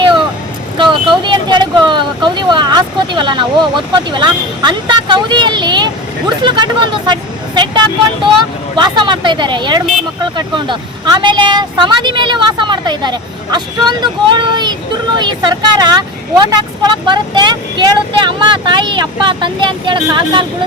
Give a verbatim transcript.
ಕೌದಿ ಅಂತ ಹೇಳಿ ಕೌದಿ ಹಾಸ್ಕೋತೀವಲ್ಲ, ನಾವು ಓದ್ಕೋತೀವಲ್ಲ, ಅಂತ ಕೌದಿಯಲ್ಲಿ ಗುಡಿಸಲು ಕಟ್ಕೊಂಡು ಸೆಟ್ ಹಾಕೊಂಡು ವಾಸ ಮಾಡ್ತಾ ಇದ್ದಾರೆ, ಎರಡು ಮೂರು ಮಕ್ಕಳು ಕಟ್ಕೊಂಡು. ಆಮೇಲೆ ಸಮಾಧಿ ಮೇಲೆ ವಾಸ ಮಾಡ್ತಾ ಇದ್ದಾರೆ. ಅಷ್ಟೊಂದು ಗೋಳು ಇದ್ರೂ ಈ ಸರ್ಕಾರ ಓಟ್ ಹಾಕ್ಸ್ಕೊಳಕ್ ಬರುತ್ತೆ, ಕೇಳುತ್ತೆ, ಅಮ್ಮ ತಾಯಿ ಅಪ್ಪ ತಂದೆ ಅಂತೇಳಿ ಕಾಲ್ ಕಾಲ್